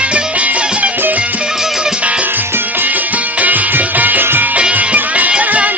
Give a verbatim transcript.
(no speech)